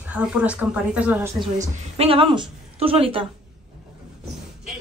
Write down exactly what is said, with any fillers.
Por las campanitas de los ascensores. Venga, vamos, tú solita.